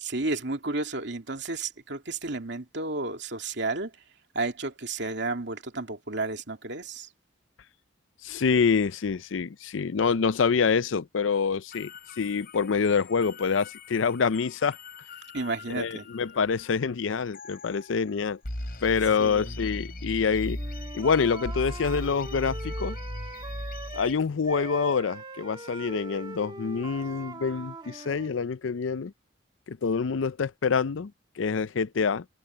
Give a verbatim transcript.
Sí, es muy curioso. Y entonces creo que este elemento social ha hecho que se hayan vuelto tan populares, ¿no crees? Sí, sí, sí, sí. No, no sabía eso, pero sí, sí, por medio del juego puedes asistir a una misa. eh, Imagínate. Me parece genial, me parece genial. Pero Sí. sí, y ahí, y bueno, y lo que tú decías de los gráficos, hay un juego ahora que va a salir en el dos mil veintiséis, el año que viene, que todo el mundo está esperando, que es el G T A.